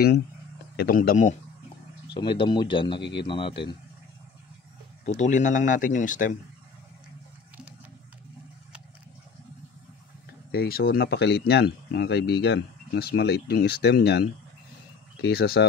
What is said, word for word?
itong damo. So may damo dyan, nakikita natin. Putulin na lang natin yung stem. Okay, so napakaliit niyan mga kaibigan. Mas maliit yung stem niyan kaysa sa